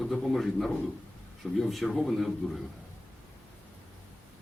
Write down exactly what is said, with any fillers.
Допоможіть народу, щоб його вчергово не обдурили.